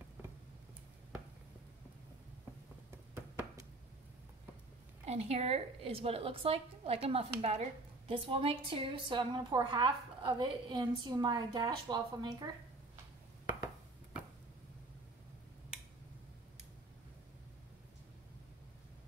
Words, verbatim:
And here is what it looks like, like a muffin batter. This will make two, so I'm going to pour half of it into my Dash waffle maker.